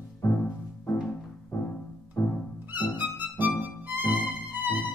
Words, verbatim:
(no speech)